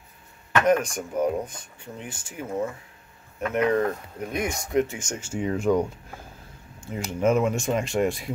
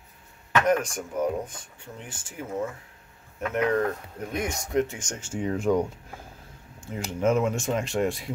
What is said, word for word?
medicine bottles from East Timor, and they're at least fifty, sixty years old. Here's another one. This one actually has